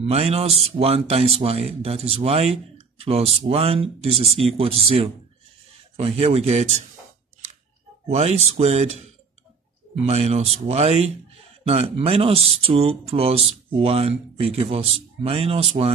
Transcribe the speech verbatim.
minus one times y, that is y plus one, this is equal to zero. From here we get y squared minus y. Now minus two plus one will give us minus one.